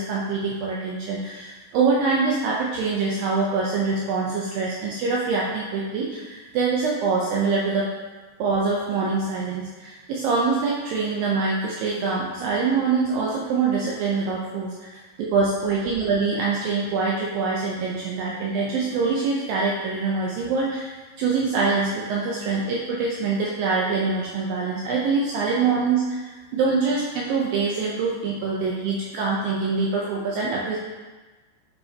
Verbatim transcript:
competing for attention. Over time, this habit changes how a person responds to stress. Instead of reacting quickly, there is a pause similar to the pause of morning silence. It's almost like training the mind to stay calm. Silent mornings also promote discipline without force because waking early and staying quiet requires intention. That intention slowly shapes character. In a noisy world, choosing silence becomes a strength. It protects mental clarity and emotional balance. I believe silent mornings don't just improve days, they improve people. They teach calm thinking, deeper focus, and